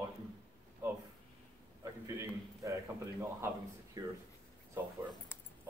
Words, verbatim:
of a computing uh, company not having secured software